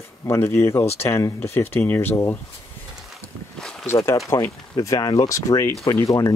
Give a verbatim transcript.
when the vehicle is ten to fifteen years old. Because at that point the van looks great when you go underneath.